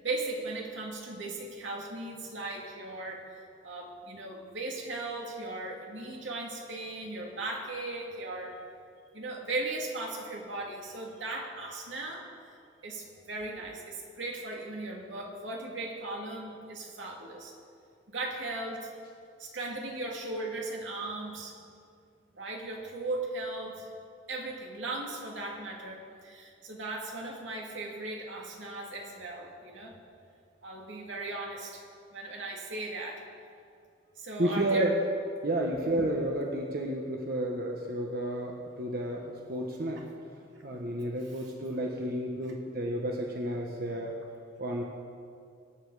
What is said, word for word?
basic when it comes to basic health needs like your uh, you know waist health, your knee joints pain, your backache, your you know various parts of your body. So that asana is very nice. It's great for even your ver- vertebrate column is fabulous. Gut health, strengthening your shoulders and arms, right? Your throat health, everything, lungs for that matter. So that's one of my favorite asanas as well, you know. I'll be very honest when, when I say that. So If you are are there, a yeah, if you are a yoga teacher, you prefer uh, yoga to the sportsman or any other coach to like to include the yoga section as uh, one